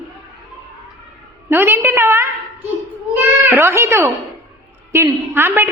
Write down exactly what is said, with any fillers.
నువ్వు తింటున్నావా? రోహితు తిన్ ఆమె